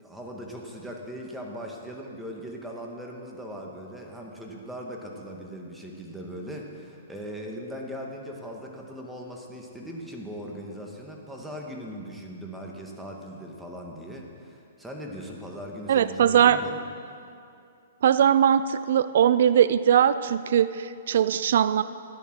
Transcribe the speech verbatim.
Havada çok sıcak değilken başlayalım. Gölgelik alanlarımız da var böyle. Hem çocuklar da katılabilir bir şekilde böyle. Ee, elimden geldiğince fazla katılım olmasını istediğim için bu organizasyona pazar gününü düşündüm. Herkes tatildir falan diye. Sen ne diyorsun, pazar günü Evet, senin için uygun pazar mu? pazar mantıklı. on birde ideal çünkü çalışanlar